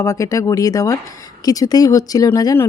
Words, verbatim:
বাবাকে এটা গড়িয়ে দেওয়ার কিছুতেই হচ্ছিল না জানো।